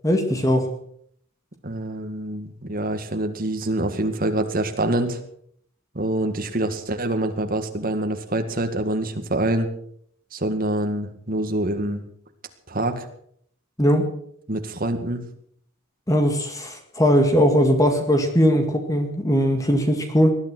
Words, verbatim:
Echt? Ich auch. Ähm, ja, ich finde, die sind auf jeden Fall gerade sehr spannend. Und ich spiele auch selber manchmal Basketball in meiner Freizeit, aber nicht im Verein, sondern nur so im Park Jo. mit Freunden. Ja, das feiere ich auch. Also Basketball spielen und gucken, ähm, finde ich richtig cool.